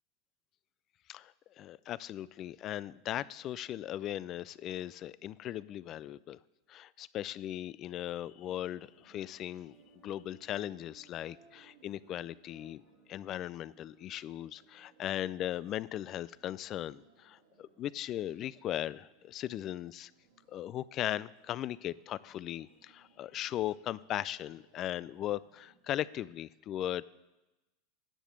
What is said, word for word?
Uh, absolutely. And that social awareness is uh, incredibly valuable, especially in a world facing global challenges like inequality, environmental issues, and uh, mental health concern, which uh, require citizens uh, who can communicate thoughtfully, uh, show compassion, and work collectively toward